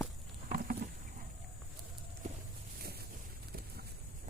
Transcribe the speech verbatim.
(no speech)